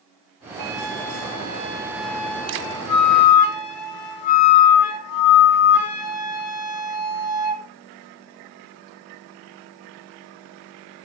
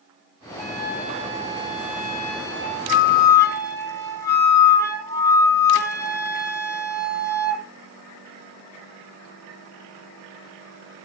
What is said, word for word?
(no speech)